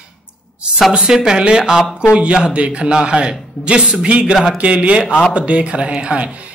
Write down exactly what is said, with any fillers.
सबसे पहले आपको यह देखना है, जिस भी ग्रह के लिए आप देख रहे हैं